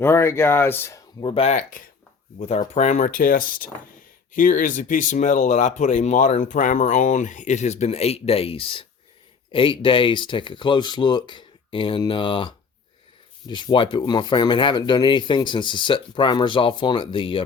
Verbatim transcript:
All right, guys, we're back with our primer test. Here is a piece of metal that I put a modern primer on. It has been eight days. Eight days. Take a close look and uh, just wipe it with my finger. I mean, I haven't done anything since I set the primers off on it. The uh,